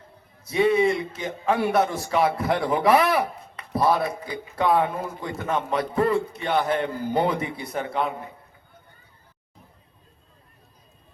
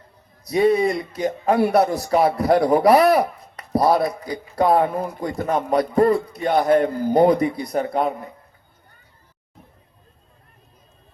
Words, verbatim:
Jail के अंदर उसका घर होगा। भारत के कानून को इतना मजबूत किया है मोदी की सरकार ने।